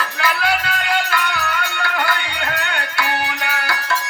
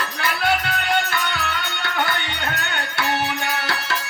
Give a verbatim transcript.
लाला